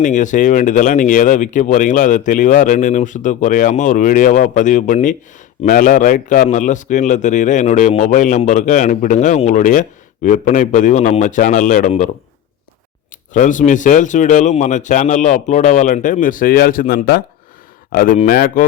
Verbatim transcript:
நீங்கள் செய்ய வேண்டியதெல்லாம் நீங்கள் எதை விற்க போகிறீங்களோ அதை தெளிவாக ரெண்டு நிமிஷத்துக்கு குறையாமல் ஒரு வீடியோவாக பதிவு பண்ணி மேலே ரைட் கார்னரில் ஸ்க்ரீனில் தெரிகிற என்னுடைய மொபைல் நம்பருக்கு அனுப்பிடுங்க. உங்களுடைய విற்பனை பதிவு நம்ம ఛానల్లో இடம்பెறுం. ఫ్రెండ్స్, మీ సేల్స్ వీడియోలు మన ఛానల్లో అప్లోడ్ అవ్వాలంటే మీరు చేయాల్సిందంట అది మేకో